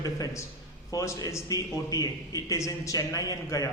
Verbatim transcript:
defense. First is the O T A. It is in Chennai and Gaya.